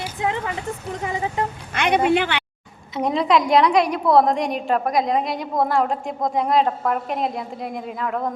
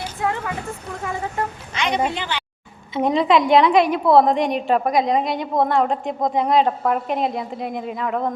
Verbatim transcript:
അങ്ങനെ കല്യാണം കഴിഞ്ഞ് പോകുന്നത് കേട്ടോ. അപ്പോൾ കല്യാണം കഴിഞ്ഞ് പോകുന്ന അവിടെ എത്തിയപ്പോൾ ഞങ്ങൾ എടപ്പാൾക്ക് കല്യാണത്തിന് കഴിഞ്ഞത്. പിന്നെ അവിടെ വന്ന്